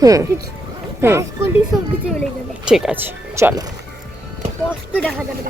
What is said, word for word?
হুম হুম ঠিক আছে চলো দেখা যাবে।